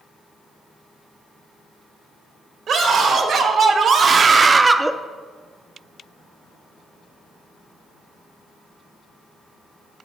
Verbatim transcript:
(no speech)